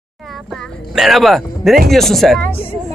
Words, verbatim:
Merhaba. Merhaba. Nereye gidiyorsun sen?